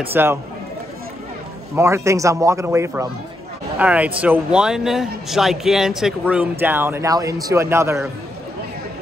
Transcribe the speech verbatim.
So, more things I'm walking away from. All right, so one gigantic room down and now into another.